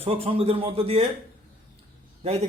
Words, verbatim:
শোক সংবাদের মধ্য দিয়ে যাইতে